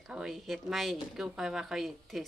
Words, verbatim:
เขาเฮ็ดไม่กูค่อยว่าเขาถือ